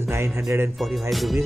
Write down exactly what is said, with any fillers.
nine hundred forty-five rupees.